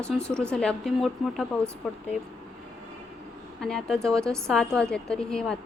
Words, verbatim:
पासून सुरू झाले, अगदी मोठमोठा पाऊस पडतोय आणि आता जवळजवळ सात वाजले तरी हे वातावरण